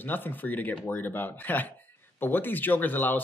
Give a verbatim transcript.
There's nothing for you to get worried about. But what these jokers allow us